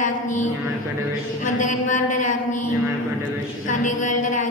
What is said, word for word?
രാജ്ഞി, മദ്ദകന്മാരുടെ രാജ്ഞി, കന്യകകളുടെ രാജ്ഞി.